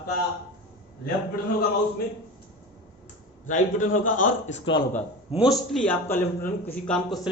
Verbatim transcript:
आपका left button होगा mouse में, राइट बटन होगा और स्क्रॉल होगा। मोस्टली आपका लेफ्ट बटन किसी काम को